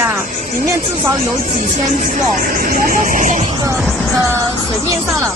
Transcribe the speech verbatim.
啊，里面至少有几千只哦，全部是在那个呃水面上了。